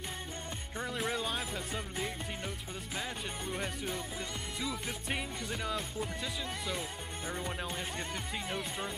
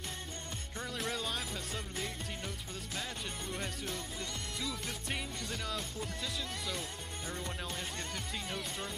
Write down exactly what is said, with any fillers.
Currently, Red Alliance has seven of the eighteen notes for this match, and Blue has two of fifteen because they now have four petitions, so everyone now only has to get fifteen notes during